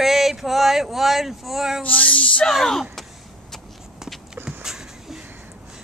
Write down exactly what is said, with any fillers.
three point one four one. Shut up!